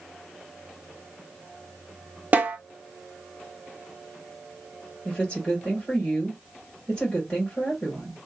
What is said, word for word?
If it's a good thing for you, it's a good thing for everyone.